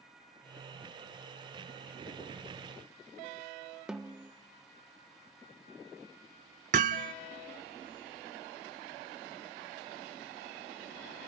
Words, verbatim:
(no speech)